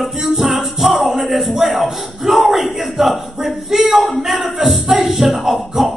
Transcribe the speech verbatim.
a few times taught on it as well. Glory is the revealed manifestation of God.